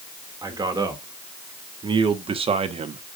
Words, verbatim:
I got up, kneeled beside him,